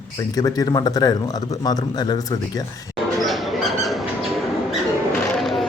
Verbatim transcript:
അപ്പോൾ എനിക്ക് പറ്റിയൊരു മണ്ടത്തരമായിരുന്നു, അത് മാത്രം എല്ലാവരും ശ്രദ്ധിക്കുക.